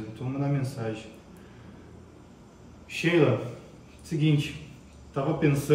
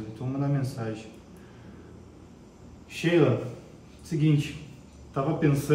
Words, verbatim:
Então, mandar mensagem. Sheila, seguinte, tava pensando